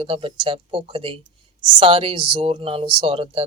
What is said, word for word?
ਉਹਦਾ ਬੱਚਾ ਭੁੱਖ ਦੇ ਸਾਰੇ ਜ਼ੋਰ ਨਾਲ ਉਸ ਔਰਤ ਦਾ